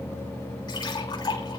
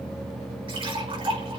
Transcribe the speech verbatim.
(no speech)